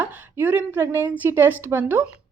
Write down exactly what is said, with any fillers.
urine pregnancy test ಬಂದು